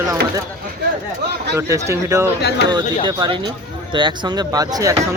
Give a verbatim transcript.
আমাদের তো testing video তো দিতে পারিনি, তো একসঙ্গে বাজছে একসঙ্গে